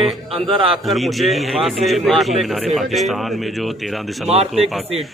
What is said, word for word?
अंदर आकर मुझे वहां से मारने पाकिस्तान में जो तेरह दिसंबर को